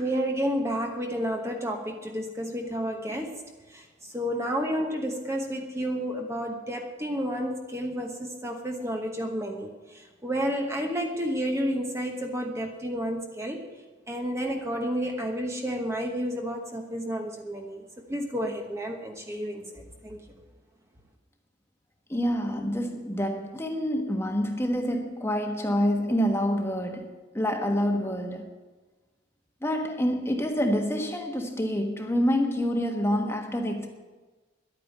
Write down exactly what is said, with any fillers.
We are again back with another topic to discuss with our guest. So now we want to discuss with you about depth in one skill versus surface knowledge of many. Well, I'd like to hear your insights about depth in one skill, and then accordingly I will share my views about surface knowledge of many. So please go ahead, ma'am, and share your insights. Thank you. Yeah, this depth in one skill is a quiet choice in a loud word, like a loud world. But in, it is a decision to stay, to remain curious long after the